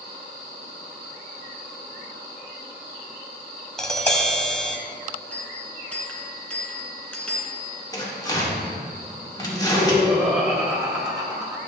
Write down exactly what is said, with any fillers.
(no speech)